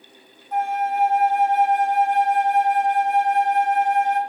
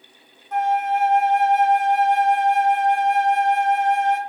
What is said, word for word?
(no speech)